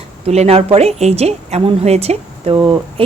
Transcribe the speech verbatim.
তুলে নেওয়ার পরে এই যে এমন হয়েছে। তো